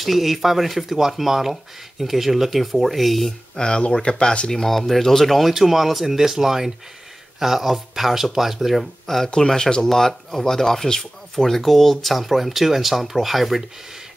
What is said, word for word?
a five hundred fifty watt model in case you're looking for a uh, lower capacity model. There, those are the only two models in this line uh, of power supplies, but there, uh, Cooler Master has a lot of other options for, for the Gold, Sound Pro M two, and Sound Pro Hybrid.